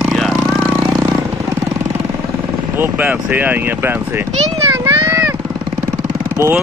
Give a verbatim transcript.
यार वो भैंसे आई हैं, भैंसे बोल